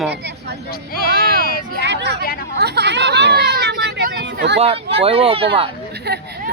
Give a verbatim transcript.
Upat, poewo apa, Pak?